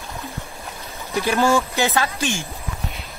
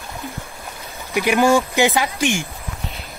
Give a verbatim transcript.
Pikirmu Kiai Sakti?